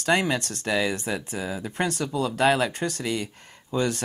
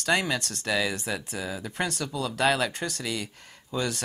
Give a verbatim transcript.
Steinmetz's day is that uh, the principle of dielectricity was